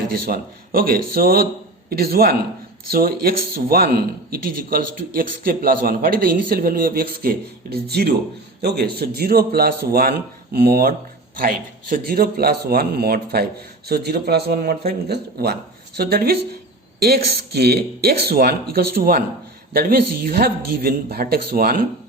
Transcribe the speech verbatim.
this one. Okay, so it is one. So x one, it is equals to xk plus one. What is the initial value of xk? It is zero. Okay, so zero plus one mod five. So zero plus one mod five. So zero plus one mod five equals one. So that means xk, x one equals to one. That means you have given vertex one